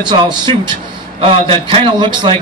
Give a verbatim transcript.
It's all suit uh, that kind of looks like